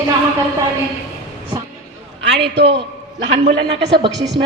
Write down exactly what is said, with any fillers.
कामं करता आली आणि तो लहान मुलांना कसं बक्षीस